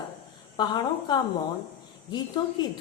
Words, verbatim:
पहाड़ों का मौन, गीतों की